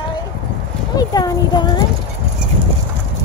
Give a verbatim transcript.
Hi, Donnie Don.